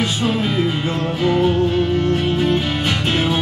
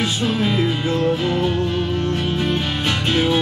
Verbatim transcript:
Somiegado